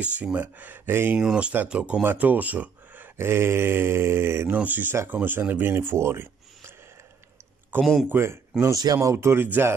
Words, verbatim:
è in uno stato comatoso e non si sa come se ne viene fuori. Comunque non siamo autorizzati